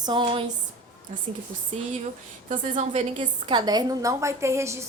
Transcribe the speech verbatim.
ações, assim que possível. Então, vocês vão verem que esse caderno não vai ter registro